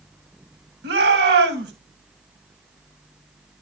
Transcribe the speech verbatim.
Lose!